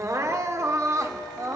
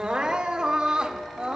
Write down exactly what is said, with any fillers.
(no speech)